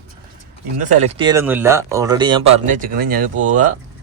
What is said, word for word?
ഇന്ന് select ചെയ്യലൊന്നുമില്ല. Already ഞാൻ പറഞ്ഞു വെച്ചിരിക്കുന്നത് ഞാൻ പോവുക